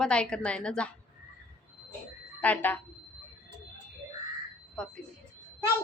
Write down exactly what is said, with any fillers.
ऐकत नाही ना. जा टाटा पप्पी.